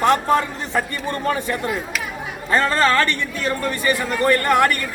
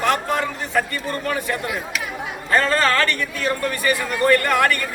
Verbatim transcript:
பாப்பார்ந்து சத்தியபூர்வமான சேத்திரம். அதனாலதான் ஆடி கிருத்திகை ரொம்ப விசேஷம். இந்த கோயில்ல ஆடி கிருத்திகை